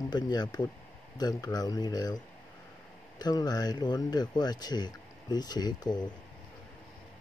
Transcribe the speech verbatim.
ปัญญาพุทธดังกล่าวนี้แล้วทั้งหลายล้วนเรียกว่าเฉกหรือเฉโก